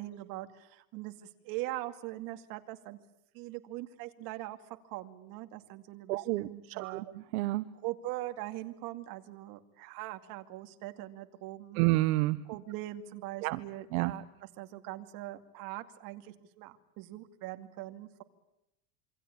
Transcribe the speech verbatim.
hingebaut. Und es ist eher auch so in der Stadt, dass dann viele Grünflächen leider auch verkommen, ne? Dass dann so 'ne Oh, schade, bestimmte ja. Gruppe da hinkommt. Also, ja klar, Großstädte, ne, Mhm. Drogenproblem zum Ja, Beispiel, ja. ja, dass da so ganze Parks eigentlich nicht mehr besucht werden können vo